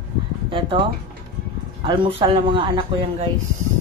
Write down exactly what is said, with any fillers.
Ito, almusal ng mga anak ko yan guys.